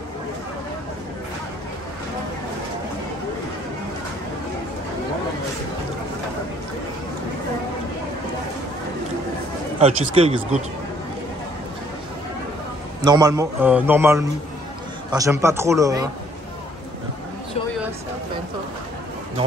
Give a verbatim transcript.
Uh, cheesecake is good. Normalement, uh, normal. Ah, j'aime pas trop le. Show yourself and talk.